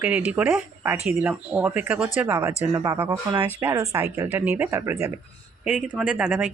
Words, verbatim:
Ready করে পাঠিয়ে দিলাম। ও অপেক্ষা করছে বাবার জন্য, বাবা কখন আসবে আর ও সাইকেলটা নেবে তারপরে যাবে। এদিকে তোমাদের দাদাভাই